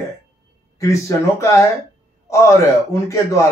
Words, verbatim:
क्रिश्चियनों का है और उनके द्वारा